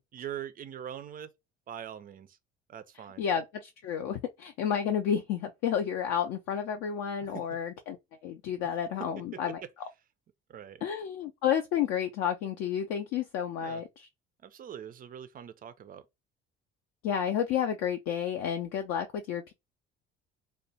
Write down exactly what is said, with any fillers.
you're in your own with, by all means, that's fine. Yeah, that's true. Am I gonna be a failure out in front of everyone, or can I do that at home by myself? Right. Well, it's been great talking to you. Thank you so Yeah, much. absolutely, this was really fun to talk about. Yeah, I hope you have a great day and good luck with your